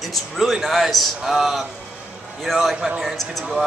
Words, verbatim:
It's really nice. Um, you know, like my parents get to go out.